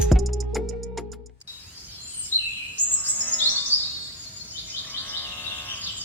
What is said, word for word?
(no speech)